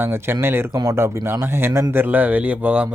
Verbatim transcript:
நாங்கள் சென்னையில் இருக்க மாட்டோம் அப்படின்னு. ஆனால் என்னன்னு தெரில வெளியே போகாமல்